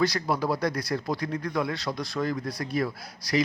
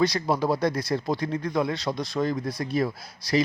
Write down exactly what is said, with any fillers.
অভিষেক বন্দ্যোপাধ্যায় দেশের প্রতিনিধি দলের সদস্য হয়ে বিদেশে গিয়েও সেই